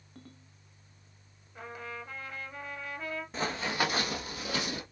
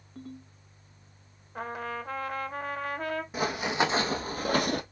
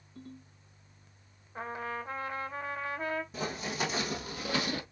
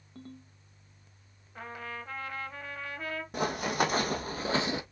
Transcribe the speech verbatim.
(no speech)